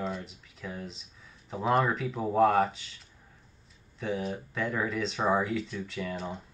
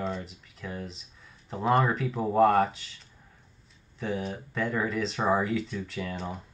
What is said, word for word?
yards, because the longer people watch, the better it is for our YouTube channel.